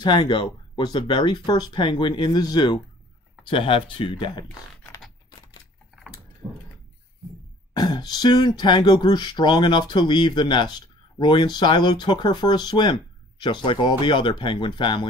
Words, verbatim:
Tango was the very first penguin in the zoo to have two daddies. Soon, Tango grew strong enough to leave the nest. Roy and Silo took her for a swim, just like all the other penguin families.